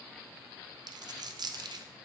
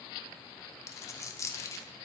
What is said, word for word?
(no speech)